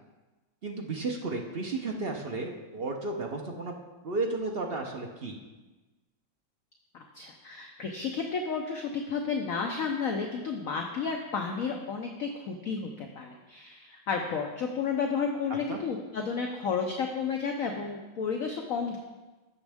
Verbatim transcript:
কিন্তু বিশেষ করে কৃষি খাতে আসলে বর্জ্য ব্যবস্থাপনা প্রয়োজনীয়তাটা আসলে কি? আচ্ছা, কৃষিক্ষেত্রে বর্জ্য সঠিকভাবে না সামলালে কিন্তু মাটি আর পানির অনেকটাই ক্ষতি হতে পারে। আর বর্জ্য পুনর্ব্যবহার করলে আচ্ছা, কিন্তু উৎপাদনের খরচটা কমে যাবে এবং পরিবেশও কম